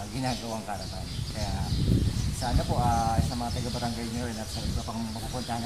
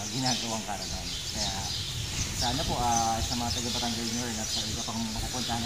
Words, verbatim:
ginagawang karanahan. Kaya sana po uh, sa mga taga Barangay Ñuren at sa iba pang mapupuntahan